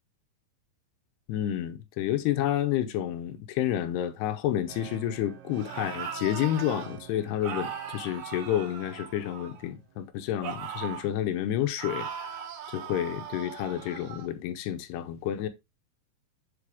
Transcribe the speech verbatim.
嗯，对，尤其它那种天然的，它后面其实就是固态结晶状的，所以它的稳就是结构应该是非常稳定。它不像就像你说，它里面没有水，就会对于它的这种稳定性起到很关键。